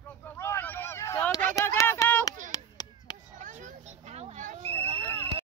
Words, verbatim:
Go, go, go, go, go!